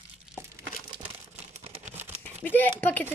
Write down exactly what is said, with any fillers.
Bir de paketi